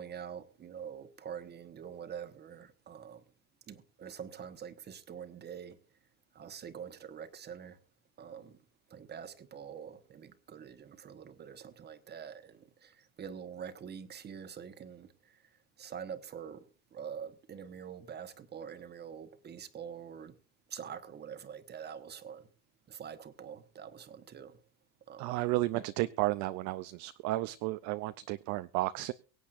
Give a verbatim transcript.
going out, you know, partying, doing whatever. Um, or sometimes like if it's during the day, I'll say going to the rec center, um, playing basketball, maybe go to the gym for a little bit or something like that. And we have little rec leagues here, so you can sign up for uh, intramural basketball or intramural baseball or soccer or whatever like that. That was fun. The flag football, that was fun too. Um, oh, I really meant to take part in that when I was in school. I was supposed, I wanted to take part in boxing.